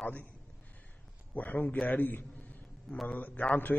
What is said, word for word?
عادي وحون قاري ما قعنتو